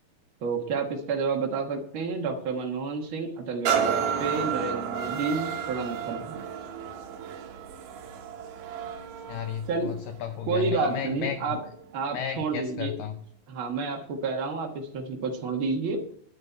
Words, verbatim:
तो क्या आप इसका जवाब बता सकते हैं? डॉक्टर मनमोहन सिंह, अटल बिहारी वाजपेयी, नरेंद्र मोदी, प्रणब मुखर्जी। यार ये तो चल, बहुत सा टफ हो गया, कोई लेकिन बात मैं मैं नहीं, आप आप मैं छोड़ गेस दीजिए। करता हूँ। हाँ, मैं आपको कह रहा हूँ, आप इस प्रश्न को छोड़ दीजिए।